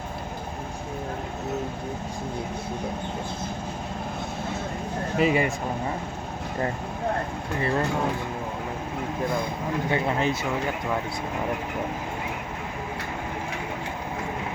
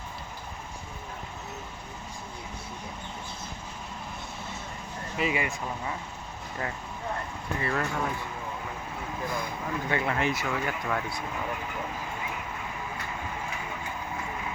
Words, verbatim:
এই গাড়ি চালানো এইভাবে চালাই দেখলাম এই সবাই যেতে পারিস